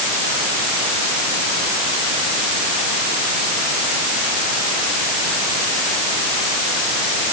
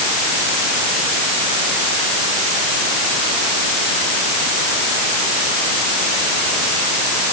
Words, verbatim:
(no speech)